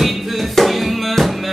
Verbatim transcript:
(no speech)